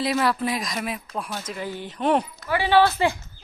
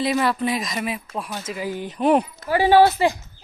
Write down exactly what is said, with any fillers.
मैं अपने घर में पहुंच गई हूँ। बड़े नमस्ते।